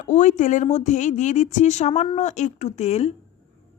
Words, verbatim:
ওই তেলের মধ্যেই দিয়ে দিচ্ছি সামান্য একটু তেল।